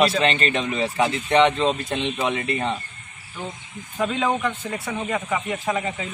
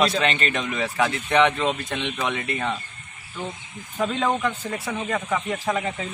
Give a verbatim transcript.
First rank A W S का आदित्य जो अभी चैनल पे ऑलरेडी। हाँ, तो सभी लोगों का सिलेक्शन हो गया तो काफ़ी अच्छा लगा। कई